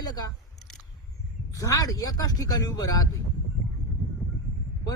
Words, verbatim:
का झाड एकाच ठिकाणी उभं राहते.